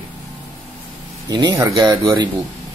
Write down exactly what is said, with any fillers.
Ini harga dua ribu.